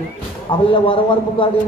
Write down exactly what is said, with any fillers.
आपल्याला वारंवार पुकारले